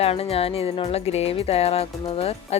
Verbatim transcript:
ാണ് ഞാൻ ഇതിനുള്ള ഗ്രേവി തയ്യാറാക്കുന്നത്.